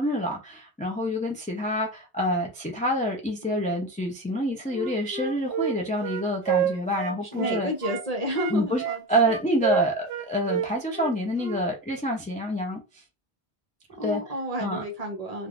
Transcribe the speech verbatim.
日了，然后就跟其他呃，其他的一些人举行了一次有点生日会的这样的一个感觉吧，然后是哪个布置了角色呀？嗯，不是，呃，好奇。那个，呃，排球少年的那个日向贤阳阳。对，哦哦，我还真嗯。没看过，嗯。